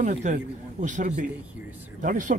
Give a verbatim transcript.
u Srbiji? Da li su